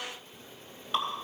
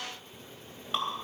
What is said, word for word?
(no speech)